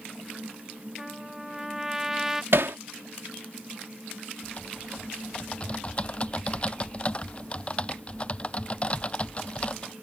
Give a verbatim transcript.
(no speech)